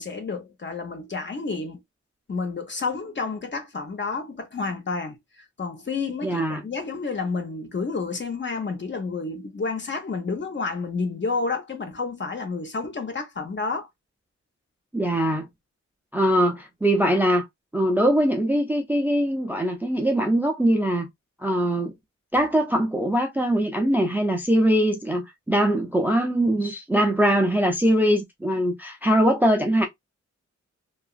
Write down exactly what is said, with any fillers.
sẽ được gọi là mình trải nghiệm, mình được sống trong cái tác phẩm đó một cách hoàn toàn. Còn phim mới yeah. chỉ cảm giác giống như là mình cưỡi ngựa xem hoa, mình chỉ là người quan sát, mình đứng ở ngoài mình nhìn vô đó, chứ mình không phải là người sống trong cái tác phẩm đó. Dạ yeah. uh, vì vậy là uh, đối với những cái cái cái, cái gọi là cái những cái bản gốc như là uh, các tác phẩm của bác uh, Nguyễn Nhật Ánh này, hay là series uh, Dan, của um, Dan Brown này, hay là series uh, Harry Potter chẳng hạn,